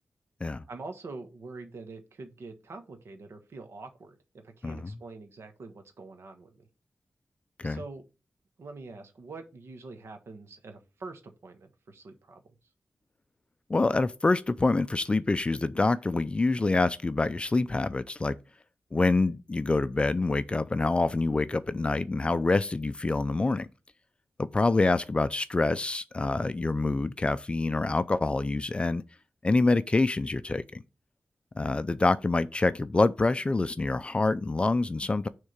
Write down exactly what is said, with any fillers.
Yeah. I'm also worried that it could get complicated or feel awkward if I can't Mhm. explain exactly what's going on with me. 'Kay. So let me ask, what usually happens at a first appointment for sleep problems? Well, at a first appointment for sleep issues, the doctor will usually ask you about your sleep habits, like when you go to bed and wake up, and how often you wake up at night, and how rested you feel in the morning. They'll probably ask about stress, uh, your mood, caffeine or alcohol use, and any medications you're taking. Uh, the doctor might check your blood pressure, listen to your heart and lungs, and sometimes